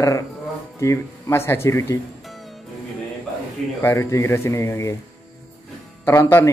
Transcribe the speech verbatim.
di Mas Haji Rudi. Pak Rudi. Pak Rudi ngira sini nggih. Tronton